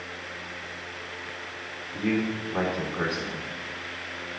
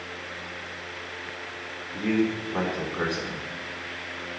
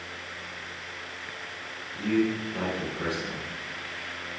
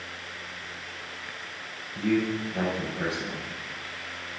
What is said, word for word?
You like him personally.